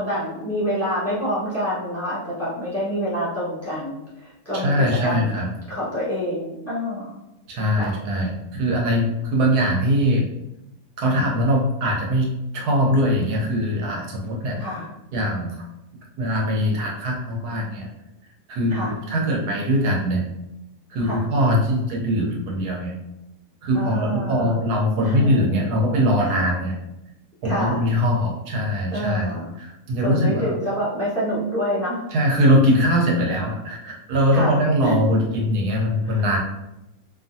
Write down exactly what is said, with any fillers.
แบบมีเวลาไม่พร้อมกัน เราอาจจะแบบไม่ได้มีเวลาตรงกัน ก็ใชมีกิจ่ กรรมๆ ครับ ของตัวเอง เออ ใชค่ะ ่ ๆ คืออะไร คือบางอย่างที่เขาทำแล้วเราอาจจะไม่ชอบด้วย อย่างเงี้ย คือ อ่า สมมุติแบบค่ะ อย่าง เวลาไปทานข้าวนอกบ้านเนี่ย คือค่ะ ถ้าเกิดไปด้วยกันเนี่ย คือคคุ่ณะ พ่อที่จะดื่มอยู่คนเดียวเนี่ย คือเพอ พอออ เราคนไม่ดื่มเนี่ย เราก็ไปรอนานไง ผมคก่็จะะ ไม่ชอบ ใชเออ ่ ๆ มันจะรู้สคนไึมก่วด่า ืมก็แบบไม่สนุกด้วยเนาะ ใช่ คือเรากินข้าวเสร็จไปแล้วอะ เราก็ต้คอง่มานั่งรอะ คนกิน อย่างเงี้ย มัน มันนาน